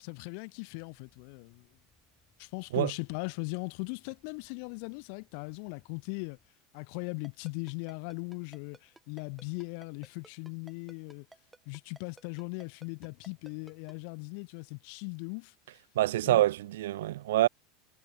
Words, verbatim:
Ça me ferait bien kiffer en fait, ouais. Je pense que, ouais. je sais pas, choisir entre tous, peut-être même le Seigneur des Anneaux, c'est vrai que t'as raison, la comté euh, incroyable, les petits déjeuners à rallonge, euh, la bière, les feux de cheminée, euh, juste tu passes ta journée à fumer ta pipe et, et à jardiner, tu vois, c'est chill de ouf. Bah, c'est ça, ouais, tu te dis, ouais. Ouais.